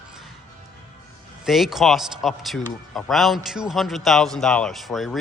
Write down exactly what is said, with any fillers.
They cost up to around two hundred thousand dollars for a